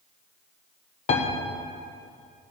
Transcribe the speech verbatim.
(no speech)